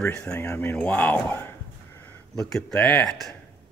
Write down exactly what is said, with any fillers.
everything. I mean, wow. Look at that.